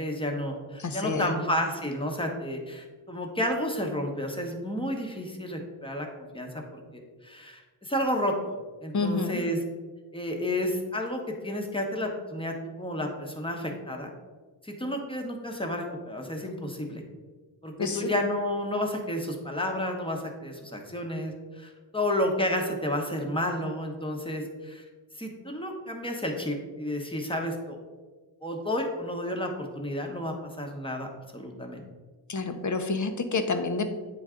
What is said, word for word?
ya no ya no Así tan es. fácil, ¿no? O sea, te como que algo se rompe, o sea, es muy difícil recuperar la confianza porque es algo roto. Ujú. Entonces, eh, es algo que tienes que darte la oportunidad tú como la persona afectada. Si tú no quieres, nunca se va a recuperar, o sea, es imposible, porque Pues tú ya sí. no no vas a creer sus palabras, no vas a creer sus acciones, todo lo que hagas se te va a hacer malo. Entonces, si tú no cambias el chip y decir: "¿Sabes qué? O doy o no doy la oportunidad", no va a pasar nada absolutamente. Claro, pero fíjate que también dep